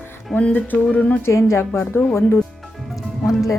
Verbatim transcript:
ಒಂದು ಚೂರು ಚೇಂಜ್ ಆಗಬಾರ್ದು. ಒಂದು ಒಂದು